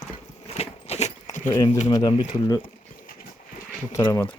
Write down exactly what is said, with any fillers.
Ve emdirmeden bir türlü kurtaramadık.